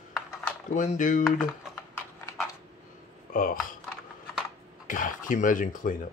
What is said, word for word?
Go in, dude. Oh, God, can you imagine cleanup?